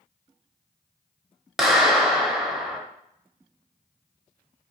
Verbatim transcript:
(no speech)